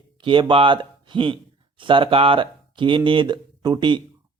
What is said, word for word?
के बाद ही सरकार की नींद टूटी